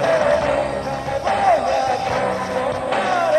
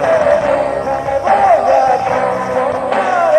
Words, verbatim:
(no speech)